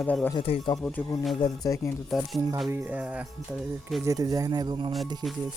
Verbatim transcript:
তার বাসা থেকে কাপড় চোপড় নিয়ে যেতে চায়, কিন্তু তার তিন ভাবি তাদেরকে যেতে যায় না এবং আমরা দেখি যে